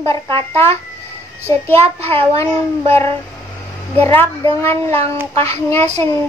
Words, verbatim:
berkata, setiap hewan bergerak dengan langkahnya sendiri.